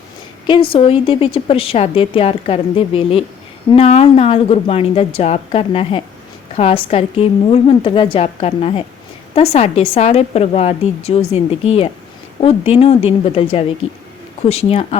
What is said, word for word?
ਕਿ ਰਸੋਈ ਦੇ ਵਿੱਚ ਪ੍ਰਸ਼ਾਦੇ ਤਿਆਰ ਕਰਨ ਦੇ ਵੇਲੇ ਨਾਲ ਨਾਲ ਗੁਰਬਾਣੀ ਦਾ ਜਾਪ ਕਰਨਾ ਹੈ, ਖਾਸ ਕਰਕੇ ਮੂਲ ਮੰਤਰ ਦਾ ਜਾਪ ਕਰਨਾ ਹੈ, ਤਾਂ ਸਾਡੇ ਸਾਰੇ ਪਰਿਵਾਰ ਦੀ ਜੋ ਜ਼ਿੰਦਗੀ ਹੈ ਉਹ ਦਿਨੋਂ ਦਿਨ ਬਦਲ ਜਾਵੇਗੀ। ਖੁਸ਼ੀਆਂ